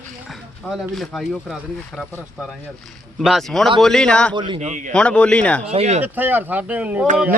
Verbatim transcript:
ਆ ਲੈ ਵੀ ਲਿਖਾਈ ਉਹ ਕਰਾ ਦੇਣਗੇ ਖਰਾ ਪਰ ਸਤਾਰਾਂ ਹਜ਼ਾਰ ਬਸ ਹੁਣ ਬੋਲੀ ਨਾ ਹੁਣ ਬੋਲੀ ਨਾ ਸਹੀ ਹੈ ਕਿੱਥੇ ਯਾਰ ਸਾਢੇ ਉੱਨੀ